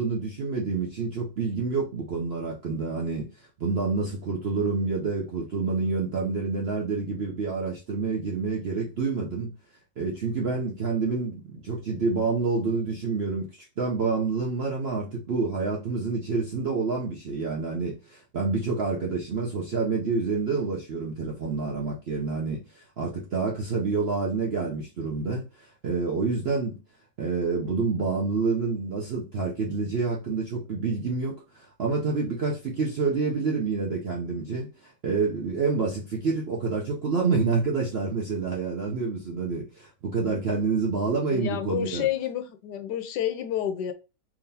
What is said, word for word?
Bunu düşünmediğim için çok bilgim yok bu konular hakkında. Hani bundan nasıl kurtulurum ya da kurtulmanın yöntemleri nelerdir gibi bir araştırmaya girmeye gerek duymadım. E, çünkü ben kendimin çok ciddi bağımlı olduğunu düşünmüyorum. Küçükten bağımlılığım var ama artık bu hayatımızın içerisinde olan bir şey. Yani hani ben birçok arkadaşıma sosyal medya üzerinden ulaşıyorum telefonla aramak yerine. Hani artık daha kısa bir yol haline gelmiş durumda. E, o yüzden e, bunun bağımlılığının nasıl terk edileceği hakkında çok bir bilgim yok. Ama tabii birkaç fikir söyleyebilirim yine de kendimce. Ee, en basit fikir o kadar çok kullanmayın arkadaşlar mesela yani anlıyor musun? Hani bu kadar kendinizi bağlamayın bu Ya bu konuya. şey gibi bu şey gibi oldu ya.